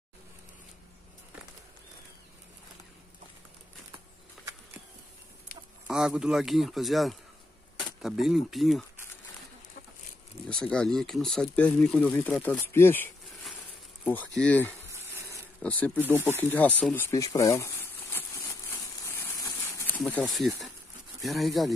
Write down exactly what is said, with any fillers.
A água do laguinho, rapaziada, tá bem limpinho. E essa galinha aqui não sai de perto de mim quando eu venho tratar dos peixes, porque eu sempre dou um pouquinho de ração dos peixes pra ela. Como é que ela fica? Pera aí, galinha.